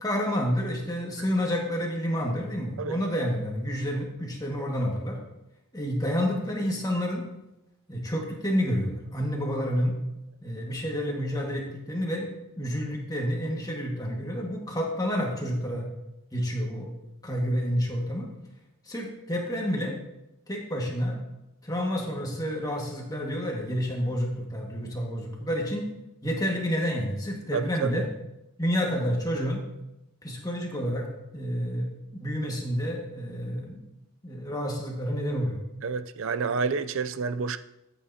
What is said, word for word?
kahramandır, işte sığınacakları bir limandır değil mi? Tabii. Ona dayanırlar. Güçlerini, güçlerini oradan alırlar. E, dayandıkları insanların e, çöktüklerini görüyorlar. Anne babalarının e, bir şeylerle mücadele ettiklerini ve üzüldüklerini, endişe duyduklarını görüyorlar. Bu katlanarak çocuklara geçiyor bu kaygı ve endişe ortamı. Sırf deprem bile tek başına travma sonrası rahatsızlıklar diyorlar ya, gelişen bozukluklar, duygusal bozukluklar için yeterli bir neden yani. Sırf deprem bile dünya kadar çocuğun psikolojik olarak e, büyümesinde e, rahatsızlıklara neden oluyor. Evet, yani aile içerisinde hani boş